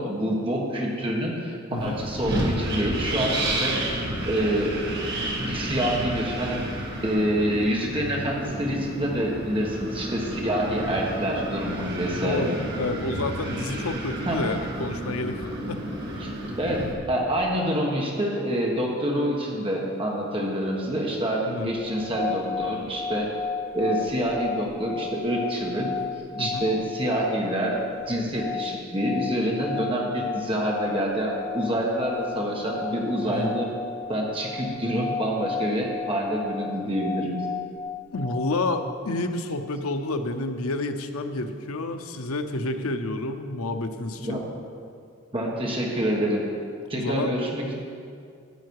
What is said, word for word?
bu woke kültürünün parçası olmak istiyorum. Şu an işte e, siyahidir. Hani, e, Yüzüklerin Efendisi serisinde de bilirsiniz işte siyahi elfler vesaire. Evet, o zaten dizi çok kötü de konuşmaya gerek. Evet, aynı durumu işte e, doktoru için de anlatabilirim size. İşte eşcinsel doktor, işte e, siyahi doktor, işte ırkçılık, işte siyahiler, cinsiyet eşitliği üzerine dönen bir dizi haline geldi. Yani uzaylılarla savaşan bir uzaylıdan çıkıp durum bambaşka bir hale bölündü diyebiliriz. Valla iyi bir sohbet oldu da benim bir yere yetişmem gerekiyor. Size teşekkür ediyorum muhabbetiniz için. Ben teşekkür ederim. Tekrar görüşmek üzere.